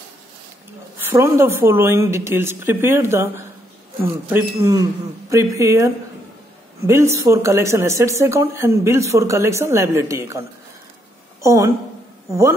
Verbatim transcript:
From the following details, prepare the um, pre um, prepare bills for collection assets account and bills for collection liability account. On one